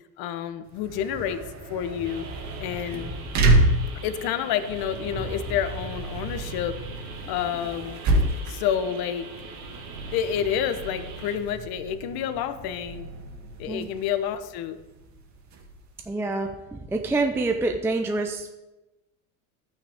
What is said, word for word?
um, who generates for you, and it's kind of like you know you know it's their own ownership. Um, so like it, it is like pretty much it, it can be a law thing. It, it can be a lawsuit. Yeah, it can be a bit dangerous